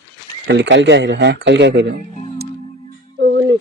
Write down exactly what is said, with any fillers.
তাহলে কালকে আসলো। হ্যাঁ কালকে আসলো